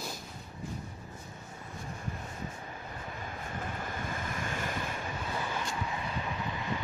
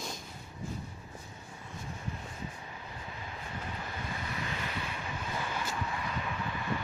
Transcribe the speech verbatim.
(no speech)